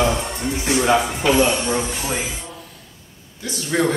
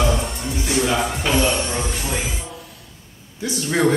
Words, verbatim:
Let me see what I can pull up real quick. This is real.